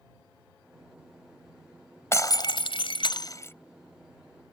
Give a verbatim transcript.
(no speech)